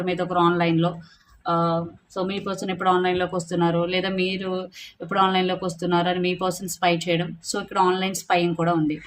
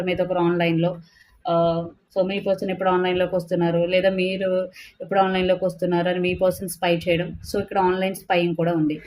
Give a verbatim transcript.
మీద ఒకరు ఆన్లైన్లో. సో మీ పర్సన్ ఎప్పుడు ఆన్లైన్లోకి వస్తున్నారు లేదా మీరు ఎప్పుడు ఆన్లైన్లోకి వస్తున్నారు అని మీ పర్సన్ స్పై చేయడం. సో ఇక్కడ ఆన్లైన్ స్పైయింగ్ కూడా ఉంది.